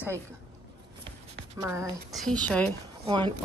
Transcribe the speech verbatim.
take my t-shirt on